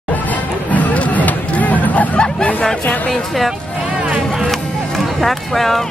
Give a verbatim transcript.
Here's our championship, Pac twelve.